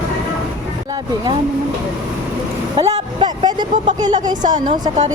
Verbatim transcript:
Labi nga naman. Wala, pwede po pakilagay sa ano, sa